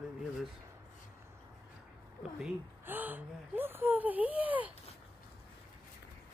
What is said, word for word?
Yeah, there's a bee. Look over here.